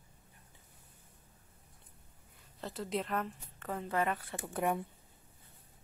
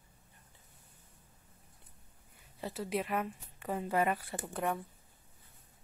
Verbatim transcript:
Satu dirham, kawan perak satu gram.